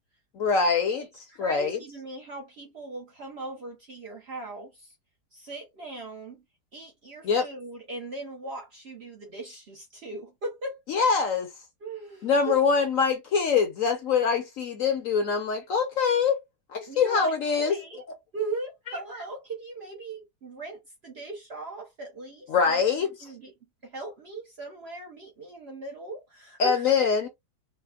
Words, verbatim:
Right, It's right. crazy to me how people will come over to your house, sit down, eat your Yep. food, and then watch you do the dishes too. Yes. Number one, my kids, that's what I see them do, and I'm like, "Okay, I see You're how like, it is." "Okay, mhm, hello, can you maybe rinse the dish off at least, and then you Right? can get help me somewhere, meet me in the middle?" And then